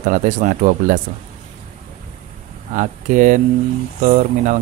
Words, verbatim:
Ternyata setengah dua belas. Agen terminal